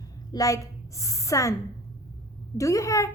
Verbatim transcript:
like sun. Do you hear